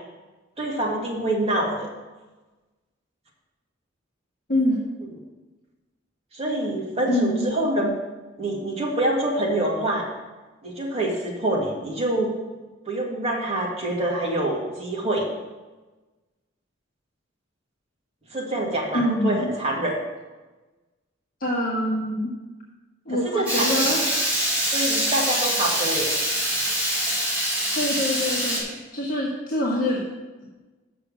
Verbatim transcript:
对方一定会闹的。嗯。嗯，所以分手之后呢，你你就不要做朋友的话，你就可以撕破脸，你就不用让他觉得还有机会，是这样讲吗？会不会很嗯。残忍？嗯，可是这我我觉残忍得，是大家都好的耶。对对对对，就是这种是